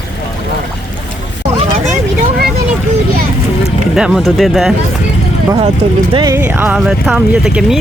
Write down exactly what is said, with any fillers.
Йдемо туди, де багато людей, але там є таке місце.